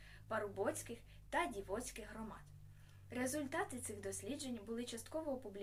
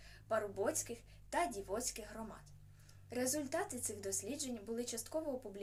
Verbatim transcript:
парубоцьких та дівоцьких громад. Результати цих досліджень були частково опубліковані